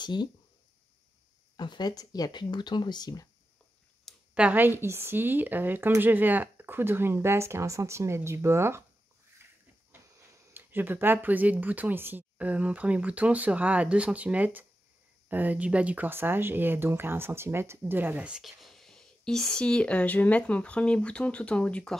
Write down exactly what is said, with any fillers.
ici, en fait, il n'y a plus de boutons possible. Pareil ici, euh, comme je vais coudre une base qui a un centimètre du bord, je ne peux pas poser de bouton ici. Euh, mon premier bouton sera à deux centimètres euh, du bas du corsage et donc à un centimètre de la basque. Ici, euh, je vais mettre mon premier bouton tout en haut du corsage.